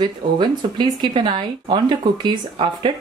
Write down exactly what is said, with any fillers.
with oven. So please keep an eye on the cookies after